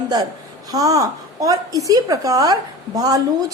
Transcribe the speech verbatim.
अंदर। हाँ, और इसी प्रकार भालू